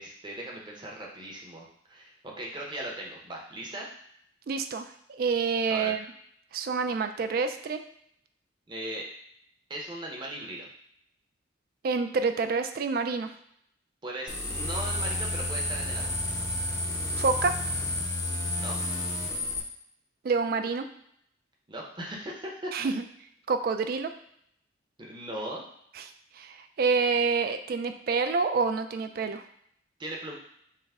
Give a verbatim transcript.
Este, déjame pensar rapidísimo. Ok, creo que ya lo tengo. Va, ¿lista? Listo. A Eh, ver. es un animal terrestre, Eh, es un animal híbrido. entre terrestre y marino. Puedes, no es marino, pero puede estar en el agua. Foca, ¿No? león marino, ¿No? cocodrilo. No. Eh, ¿tiene pelo o no tiene pelo? Tiene pluma.